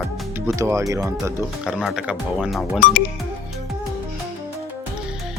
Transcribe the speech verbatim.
ಅದ್ಭುತವಾಗಿರುವಂಥದ್ದು ಕರ್ನಾಟಕ ಭವನ ಒಂದು